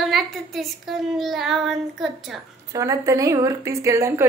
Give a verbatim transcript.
సోనత్ తీసుకొని రావడానికి వచ్చా. సోనత్తని ఊరికి తీసుకెళ్ళడానికి